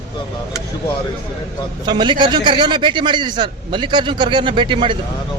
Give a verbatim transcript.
ಶುಭ ಹಾರೈಸ್ತೇನೆ. Sir, Mallikarjun Kharge ಅವ್ರನ್ನ ಭೇಟಿ ಮಾಡಿದ್ರಿ ಸರ್? ಮಲ್ಲಿಕಾರ್ಜುನ್ ಖರ್ಗೆ ಅವ್ರನ್ನ ಭೇಟಿ ಮಾಡಿದ್ರು.